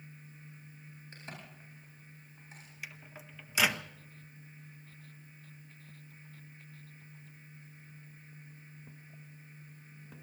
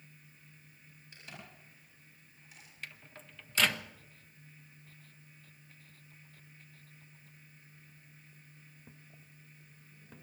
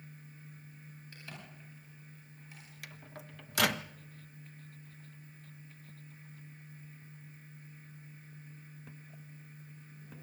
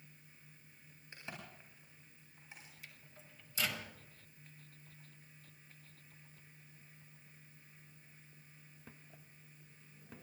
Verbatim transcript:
(no speech)